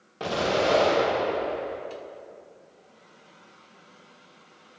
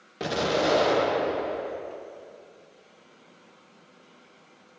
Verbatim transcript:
(no speech)